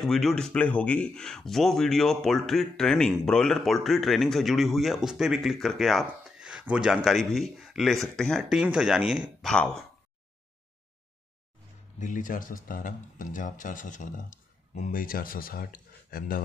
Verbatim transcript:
Video display होगी वो video poultry training, broiler poultry training से जुड़ी हुई है। उस पर भी क्लिक करके आप वो जानकारी भी ले सकते हैं। टीम से जानिए भाव। दिल्ली चार सौ सतारह, पंजाब चार सौ चौदह, मुंबई चार सौ साठ, अहमदाबाद